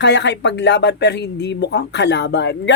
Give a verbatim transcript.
kaya ka ipaglaban pero hindi mo kang kalaban.